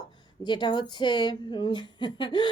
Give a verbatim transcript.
যেটা হচ্ছে